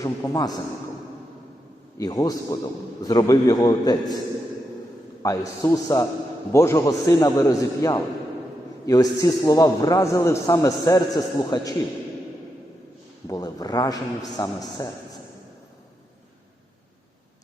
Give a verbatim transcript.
помазаником, і Господом зробив його Отець, а Ісуса, Божого Сина, ви розіп'яли. І ось ці слова вразили в саме серце слухачів. Були вражені в саме серце.